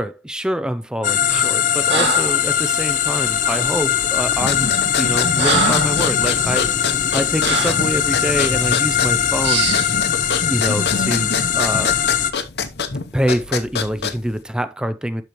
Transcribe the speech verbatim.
Sure, sure, I'm falling short, but also at the same time, I hope, uh, I'm, you know, living by my word. Like, I I take the subway every day, and I use my phone, you know, to, uh, pay for the you know, like, you can do the tap card thing with